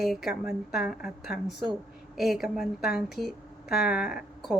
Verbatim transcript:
เอกมันตังอัฏฐังสุเอกมันตังทิตาโข